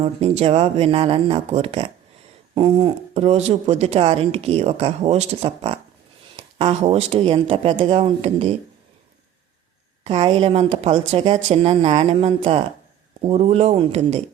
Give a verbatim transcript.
నోటి నుంచి జవాబు వినాలని నా కోరిక. ఊహు, రోజు పొద్దుట ఆరింటికి ఒక హోస్ట్ తప్ప. ఆ హోస్ట్ ఎంత పెద్దగా ఉంటుంది? కాయలమంత పల్చగా చిన్న నాణెమంత ఉరువులో ఉంటుంది.